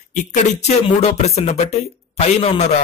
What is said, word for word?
ఇక్కడ ఇచ్చే మూడో ప్రశ్న బట్టి పైన ఉన్న